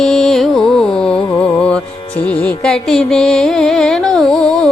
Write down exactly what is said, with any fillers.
చీకటి నేను